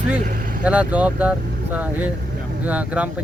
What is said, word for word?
याला जबाबदार हे ग्रामपंचायत